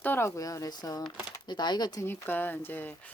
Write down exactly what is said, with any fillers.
싶더라고요. 그래서 나이가 드니까 이제